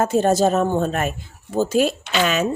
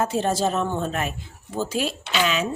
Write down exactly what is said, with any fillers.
थे राजा राम मोहन राय, वो थे एन